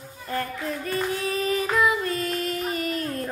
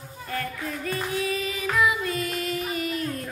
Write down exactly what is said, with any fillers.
একদিন আমি